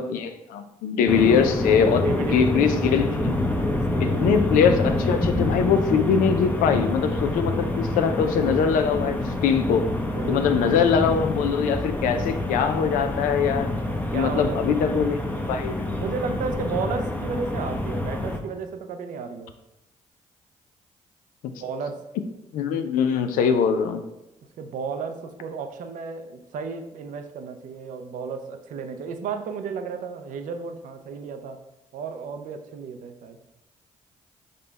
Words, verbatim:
ये डिविलियर्स थे और केब्रिस गेल थे, इतने प्लेयर्स अच्छे अच्छे थे भाई, वो फिर भी नहीं जीत पाई। मतलब सोचो, मतलब किस तरह का उसे नजर लगा हुआ है इस टीम को, तो मतलब नजर लगा हुआ बोल दो या फिर कैसे क्या हो जाता है यार, कि मतलब अभी तक वो नहीं जीत पाई। मुझे लगता है इसके बॉलर्स की वजह से आ रही है, बैटर्स की वजह से तो कभी नहीं आ रही है। बॉलर्स सही बोल रहा हूँ, उसके बॉलर्स, उसको ऑप्शन में सही इन्वेस्ट करना चाहिए और बॉलर्स अच्छे लेने चाहिए। इस बार तो मुझे लग रहा था हेजलवुड हाँ सही लिया था, और और भी अच्छे लिए थे शायद।